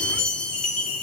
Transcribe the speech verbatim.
(no speech)